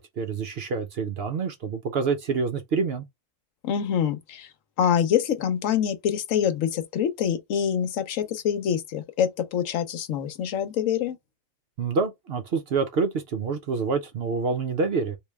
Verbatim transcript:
Теперь защищаются их данные, чтобы показать серьезность перемен. Мгм. А если компания перестает быть открытой и не сообщает о своих действиях, это, получается, снова снижает доверие? Да, отсутствие открытости может вызывать новую волну недоверия.